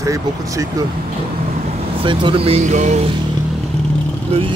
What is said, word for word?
Hey, Boca Chica, Santo Domingo.